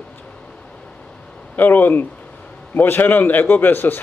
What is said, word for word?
여러분, 모세는 애굽에서